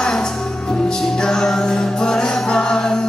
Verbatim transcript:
Reaching down and whatever